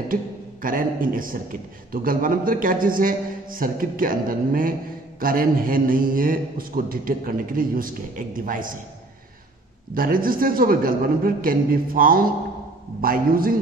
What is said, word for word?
Current in A circuit. तो galvanometer क्या चीज है, सर्किट के अंदर में करंट है नहीं है उसको डिटेक्ट करने के लिए यूज किया एक डिवाइस है। The resistance of A galvanometer can be found by using